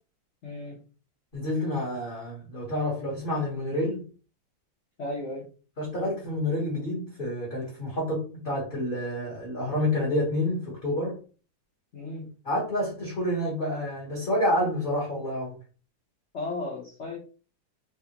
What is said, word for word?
مم. نزلت مع، لو تعرف، لو تسمع عن المونوريل، ايوه ايوه. فاشتغلت في المونوريل الجديد، في كانت في محطة بتاعة ال- الأهرام الكندية اتنين في أكتوبر. مم. قعدت بقى ست شهور هناك بقى يعني، بس وجع قلب بصراحة والله يا عمر. اه السايت